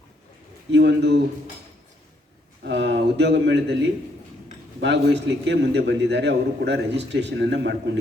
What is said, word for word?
ಈ ಒಂದು ಉದ್ಯೋಗ ಮೇಳದಲ್ಲಿ ಭಾಗವಹಿಸಲಿಕ್ಕೆ ಮುಂದೆ ಬಂದಿದ್ದಾರೆ. ಅವರು ಕೂಡ ರಿಜಿಸ್ಟ್ರೇಷನನ್ನು ಮಾಡ್ಕೊಂಡಿದ್ದಾರೆ.